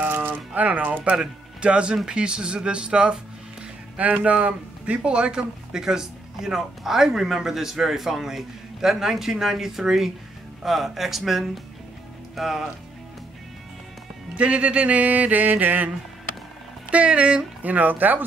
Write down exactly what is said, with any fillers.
um, I don't know, about a dozen pieces of this stuff. And um, people like them because, you know, I remember this very fondly. That nineteen ninety-three uh, X-Men uh, you know, that was